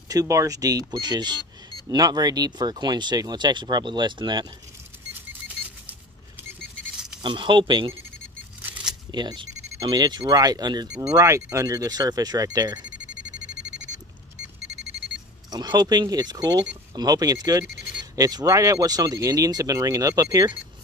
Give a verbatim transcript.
two bars deep, which is not very deep for a coin signal. It's actually probably less than that. I'm hoping, yeah, it's, I mean, it's right under, right under the surface right there. I'm hoping it's cool. I'm hoping it's good. It's right at what some of the Indians have been ringing up up here.